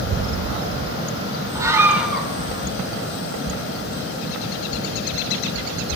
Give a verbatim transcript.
(no speech)